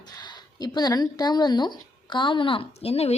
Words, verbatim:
இப்போ இந்த ரெண்டு டேர்மில் இருந்தும் காமனாக என்ன